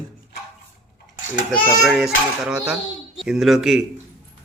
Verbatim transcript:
ఇట్లా సపరేట్ చేసుకున్న తర్వాత ఇందులోకి